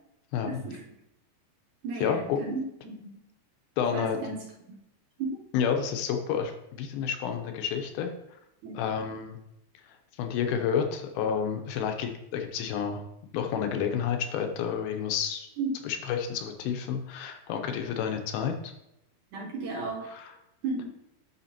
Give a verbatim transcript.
Ja. Ja, Ja, gut. dann Dann, war's äh, das. Mhm. ja, das ist super. Wieder eine spannende Geschichte. Ähm, von dir gehört. Ähm, vielleicht gibt, ergibt sich ja noch mal eine Gelegenheit später, irgendwas zu besprechen, zu vertiefen. Danke dir für deine Zeit. Danke dir auch.